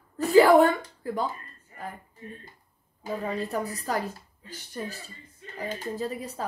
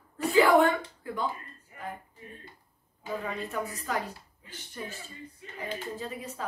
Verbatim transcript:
Wziąłem chyba. E, dobra, oni tam zostali. Szczęście. A jak ten dziadek jest tam.